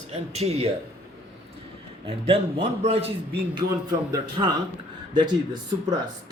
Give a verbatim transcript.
anterior. And then one branch is being given from the trunk, that is the supra